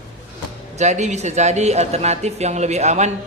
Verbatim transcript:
Jadi bisa jadi alternatif yang lebih aman